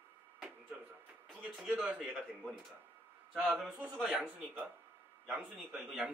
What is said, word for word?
영 점 사. 두 개 두 개 더해서 얘가 된 거니까. 자, 그러면 소수가 양수니까 양수니까 이거 양